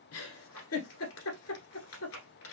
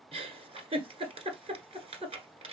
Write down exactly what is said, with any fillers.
(no speech)